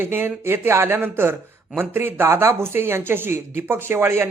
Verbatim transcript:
येथे आल्यानंतर मंत्री दादा भुसे यांच्याशी दीपक शेवाळे यांनी